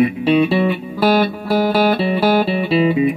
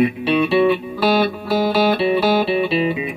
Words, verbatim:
Thank you.